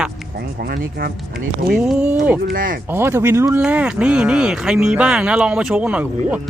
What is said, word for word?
ของของอันนี้ครับอันนี้ทวินรุ่นแรกอ๋อทวินรุ่นแรกนี่นี่ใครมีบ้างนะลองมาโชว์กันหน่อยโอ้โห